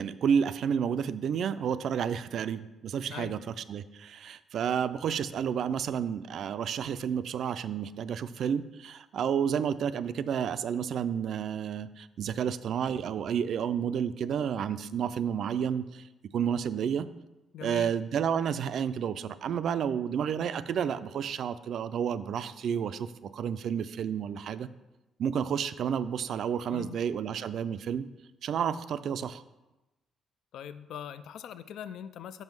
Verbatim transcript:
يعني كل الأفلام اللي موجودة في الدنيا هو اتفرّج عليها تقريبًا، ما سابش حاجة ما أيوه. اتفرّجش عليها. فباخُش أسأله بقى مثلًا آآ رشّح لي فيلم بسرعة عشان محتاج أشوف فيلم، أو زي ما قُلت لك قبل كده أسأل مثلًا الذكاء الاصطناعي أو أي AI model كده عن ف نوع فيلم معيّن يكون مناسب ليّا، آآ جميل. ده لو أنا زهقان كده وبسرعة. أمّا بقى لو دماغي رايقة كده لأ، باخُش أقعد كده أدوّر براحتي وأشوف وأقارن فيلم بفيلم والّا حاجة، ممكن أخُش كمان أبُص على أول خمس إمم. دقايق والّا عشر دقايق من الفيلم عشان أعرف أختار كده صح. طيب أنت حصل قبل كده إن أنت مثلًا